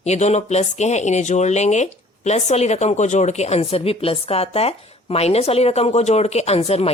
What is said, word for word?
ये दोनों प्लस के हैं, इन्हें जोड़ लेंगे। प्लस वाली रकम को जोड़ के आंसर भी प्लस का आता है, माइनस वाली रकम को जोड़ के आंसर